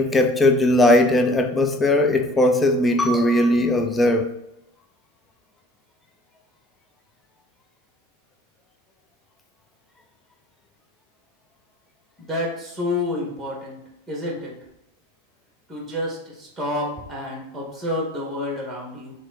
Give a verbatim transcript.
capture the light and atmosphere, it forces me to really observe. That's so important, isn't it? To just stop and observe the world around you.